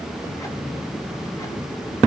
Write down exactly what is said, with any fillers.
(no speech)